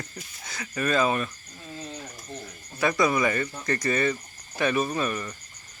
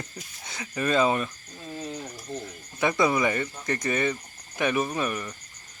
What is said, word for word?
ไม่เอาเนาะตั้งต้นเมื่อไหร่เกยๆถ่ายรูปตั้งแต่เลย